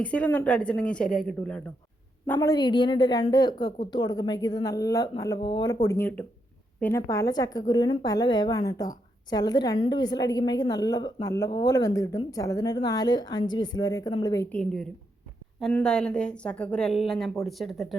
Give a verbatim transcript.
മിക്സിയിലൊന്നിട്ട് അടിച്ചിട്ടുണ്ടെങ്കിൽ ശരിയായി കിട്ടില്ല കേട്ടോ. നമ്മളൊരു ഇടിയനിട്ട് രണ്ട് കുത്തു കൊടുക്കുമ്പോഴേക്കും ഇത് നല്ല നല്ലപോലെ പൊടിഞ്ഞ് കിട്ടും. പിന്നെ പല ചക്കക്കുരുവിനും പല വേവാണ് കേട്ടോ. ചിലത് രണ്ട് വിസിലടിക്കുമ്പോഴേക്കും നല്ല നല്ലപോലെ വെന്ത് കിട്ടും. ചിലതിനൊരു നാല് അഞ്ച് വിസിൽ വരെയൊക്കെ നമ്മൾ വെയിറ്റ് ചെയ്യേണ്ടി വരും. എന്തായാലും ദേ ചക്കക്കുരു എല്ലാം ഞാൻ പൊടിച്ചെടുത്തിട്ടുണ്ട്.